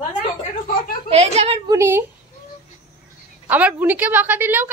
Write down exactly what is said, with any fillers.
এই যে আমার বুনি, আমার বুনিকে বকা দিলেও